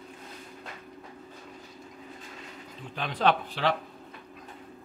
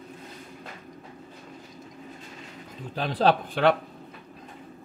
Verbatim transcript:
Thumbs up, sarap.